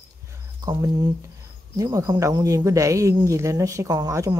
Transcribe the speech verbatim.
Còn mình nếu mà không động gì cứ để yên gì là nó sẽ còn ở trong